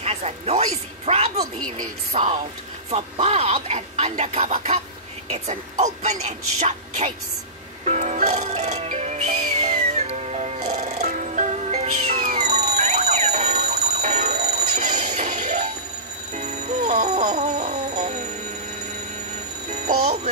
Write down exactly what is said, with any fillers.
has a noisy problem he needs solved. For Bob and Undercover Cup, it's an open and shut case. Oh, Bob